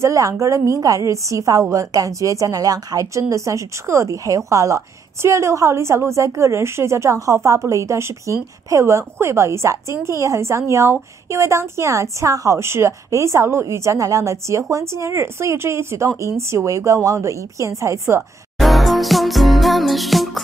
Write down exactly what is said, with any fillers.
这两个人敏感日期发文，感觉贾乃亮还真的算是彻底黑化了。七月六号，李小璐在个人社交账号发布了一段视频，配文汇报一下，今天也很想你哦。因为当天啊，恰好是李小璐与贾乃亮的结婚纪念日，所以这一举动引起围观网友的一片猜测。